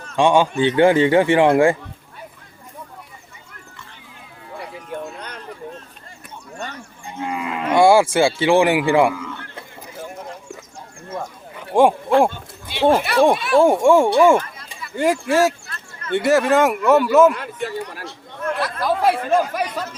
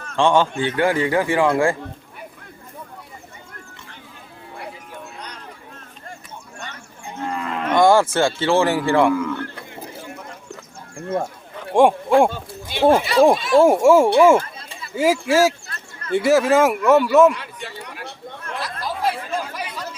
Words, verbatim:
อ๋อดีเด้อดีเด้อพี่น้องเลยอ๋อเสือกกิโลหนึ่งพี่น้องโอ้โอ้โอ้โอ้โอ้โอ้โอ้อีกอีกอีกเด้อพี่น้องล้มล้ม